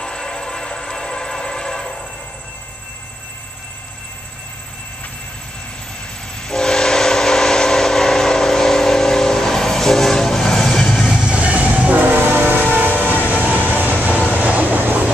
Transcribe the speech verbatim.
(no speech)